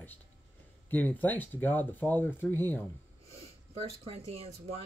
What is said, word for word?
giving thanks to God the Father through him. First Corinthians one